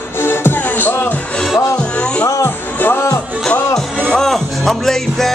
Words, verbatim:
Uh, uh, uh, uh, uh, uh, I'm laid back.